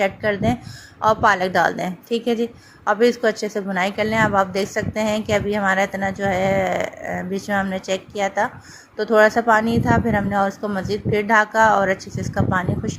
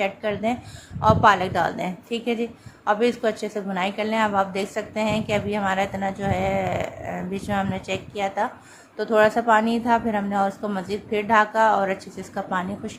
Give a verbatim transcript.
Add कर दें और पालक डाल दें। ठीक है जी, अब इसको अच्छे से भुनाई कर लें। अब आप देख सकते हैं कि अभी हमारा इतना जो है, बीच में हमने चेक किया था तो थोड़ा सा पानी था, फिर हमने और इसको मज़ीद फिर ढका और अच्छे से इसका पानी खुश